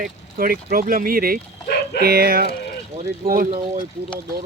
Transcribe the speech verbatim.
થોડીક પ્રોબ્લેમ એ રહી કે ઓરિજિનલ ન હોય પૂરો દોરો